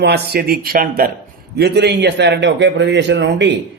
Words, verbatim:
అమావాస్య దీక్ష అంటారు. యువతులు ఏం చేస్తారంటే ఒకే ప్రదేశంలో ఉండి